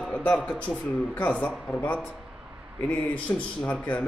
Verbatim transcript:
دار كتشوف الكازا الرباط، يعني الشمس النهار كامل.